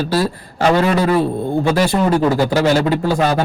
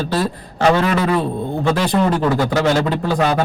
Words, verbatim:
അവരോടൊരു ഉപദേശം കൂടി കൊടുക്കുക. അത്ര വിലപിടിപ്പുള്ള സാധനം